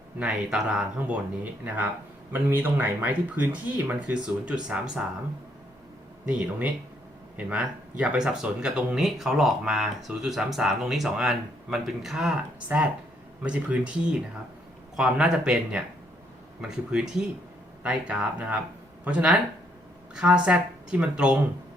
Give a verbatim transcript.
ในตารางข้างบนนี้นะครับมันมีตรงไหนไหมที่พื้นที่มันคือ ศูนย์จุดสามสาม นี่ตรงนี้เห็นไหมอย่าไปสับสนกับตรงนี้เขาหลอกมา ศูนย์จุดสามสาม ตรงนี้สองอันมันเป็นค่า z ไม่ใช่พื้นที่นะครับความน่าจะเป็นเนี่ยมันคือพื้นที่ใต้กราฟนะครับเพราะฉะนั้นค่า z ที่มันตรง